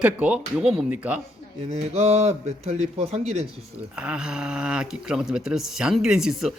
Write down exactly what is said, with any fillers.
페커. 요건 뭡니까? 얘네가 메탈리퍼 상기렌시스. 아하, 키크라마트 메탈리퍼 상기렌시스.